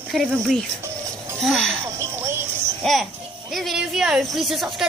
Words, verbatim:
Can't even breathe. Yeah. This video if you are, please do subscribe.